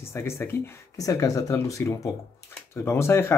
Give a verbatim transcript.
esta que está aquí, que se alcanza a traslucir un poco. Entonces vamos a dejar